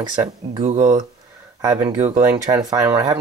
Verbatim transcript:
Google, I've been Googling, trying to find one. I haven't